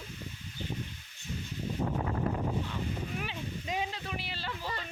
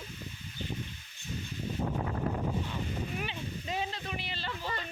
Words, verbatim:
തുണിയെല്ലാം പോകുന്നു.